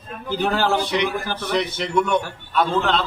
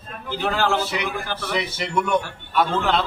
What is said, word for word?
সেগুলো